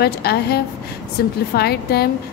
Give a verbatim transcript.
but I have simplified them